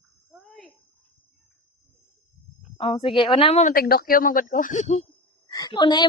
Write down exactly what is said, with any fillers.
Oh, sige. Una mo, matig-dokyo, manggod ko. Una